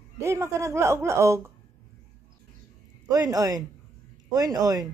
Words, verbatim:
Di maka naglaog-laog. Oin oin. Oin oin.